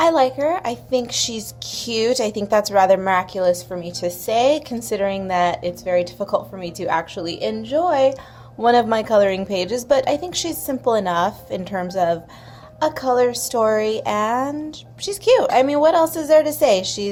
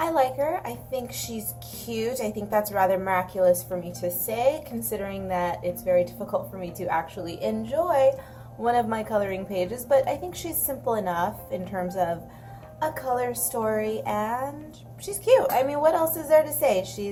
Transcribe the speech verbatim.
I like her. I think she's cute. I think that's rather miraculous for me to say, considering that it's very difficult for me to actually enjoy one of my coloring pages, but I think she's simple enough in terms of a color story, and she's cute. I mean, what else is there to say? She's